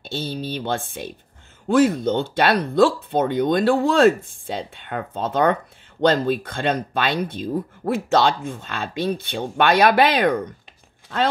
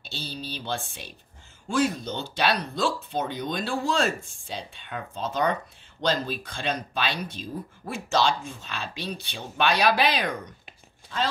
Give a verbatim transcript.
Amy was safe. "We looked and looked for you in the woods," said her father. "When we couldn't find you, we thought you had been killed by a bear."